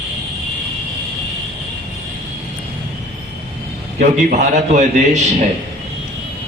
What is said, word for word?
क्योंकि भारत वह देश है